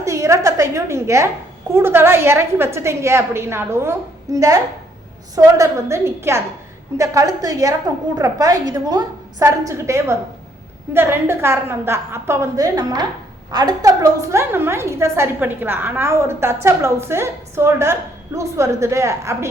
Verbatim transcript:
இந்த இறக்கத்தையும் நீங்கள் கூடுதலாக இறக்கி வச்சுட்டீங்க அப்படின்னாலும் இந்த ஷோல்டர் வந்து நிற்காது. இந்த கழுத்து இறக்கம் கூடுறப்ப இதுவும் சரிஞ்சுக்கிட்டே வரும். இந்த ரெண்டு காரணம்தான். அப்போ வந்து நம்ம அடுத்த ப்ளவுஸில் நம்ம இதை சரி பண்ணிக்கலாம். ஆனால் ஒரு தச்ச ப்ளவுஸு ஷோல்டர் லூஸ் வருது அப்படி